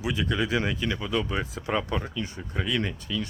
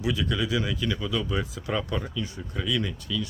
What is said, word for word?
Будь-яка людина, якій не подобається прапор іншої країни чи іншої